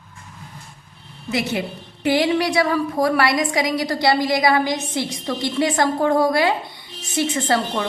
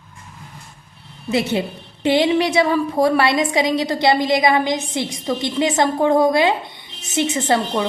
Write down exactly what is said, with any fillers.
देखिए टेन में जब हम फोर माइनस करेंगे तो क्या मिलेगा हमें, सिक्स। तो कितने समकोण हो गए, सिक्स समकोण